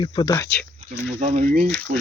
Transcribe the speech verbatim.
подати. Тормозами вміють.